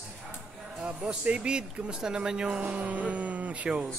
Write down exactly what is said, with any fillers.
Uh, Boss David, kumusta naman yung show?